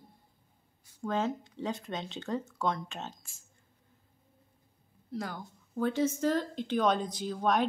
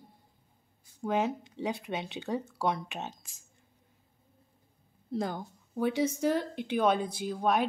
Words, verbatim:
when left ventricle contracts. Now, what is the etiology? Why